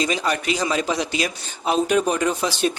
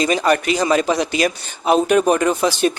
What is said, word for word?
even artery हमारे पास आती है outer border of first chip